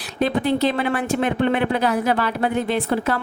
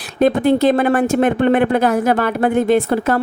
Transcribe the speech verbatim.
లేకపోతే ఇంకేమైనా మంచి మెరుపులు మెరుపులు గాజులు వాటి మధ్యలో వేసుకొని